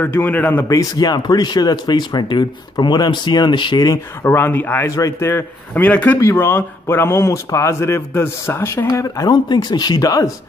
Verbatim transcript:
They're doing it on the base. Yeah, I'm pretty sure that's face print, dude. From what I'm seeing on the shading around the eyes right there. I mean, I could be wrong, but I'm almost positive. Does Sasha have it? I don't think so. She does.